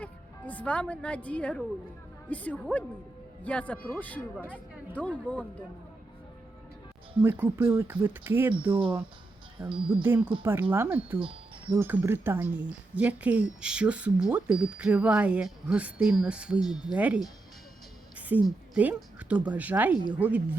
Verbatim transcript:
І з вами Надія Ролі. І сьогодні я запрошую вас до Лондону. Ми купили квитки до будинку парламенту Великобританії, який щосуботи відкриває гостинно свої двері всім тим, хто бажає його відвідати.